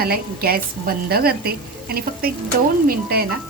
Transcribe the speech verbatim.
मला गॅस बंद करते आणि फक्त एक दोन मिनटं आहे ना